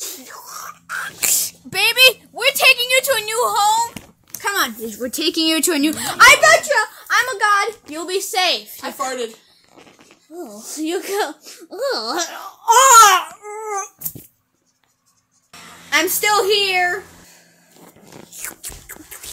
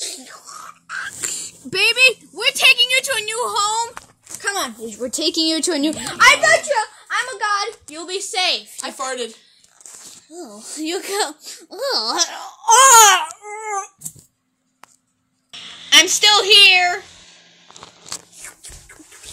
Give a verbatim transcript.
Baby, we're taking you to a new home. Come on, we're taking you to a new... I bet you, I'm a god, you'll be safe. I farted. Oh, you go... Oh. I'm still here.